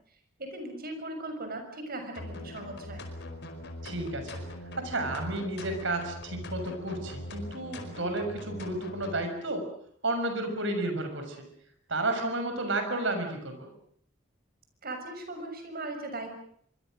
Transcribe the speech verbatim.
এতে নিজের পরিকল্পনা ঠিক রাখাটা কিন্তু সহজ হয়। ঠিক আছে। আচ্ছা, আমি নিজের কাজ ঠিকমতো করছি, কিন্তু দলের কিছু গুরুত্বপূর্ণ দায়িত্ব অন্যদের উপরেই নির্ভর করছে। তারা সময় মতো না করলে আমি কি করব? কাজের সময়সীমা আর এই যে দায়িত্ব